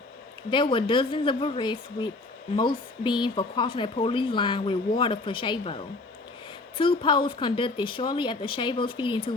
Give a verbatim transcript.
There were dozens of arrests, with most being for crossing a police line with water for Shavo. Two polls conducted shortly after Shavo's feeding to